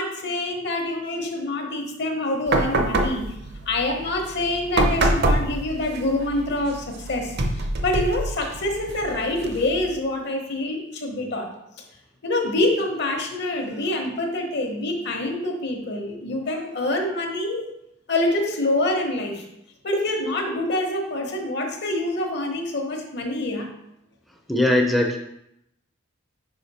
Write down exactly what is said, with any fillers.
not saying that you should not teach them how to earn money. I am not saying that I should not give you that Guru Mantra of success. But you know, success in the right way is what I feel should be taught. You know, be compassionate, be empathetic, be kind to people. You can earn money a little slower in life. But if you're not good as a person, what's the use of earning so much money? Yeah. Yeah, exactly.